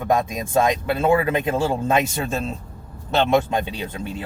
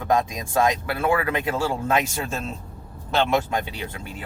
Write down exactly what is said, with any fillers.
about the inside, but in order to make it a little nicer than, well, most of my videos are medium.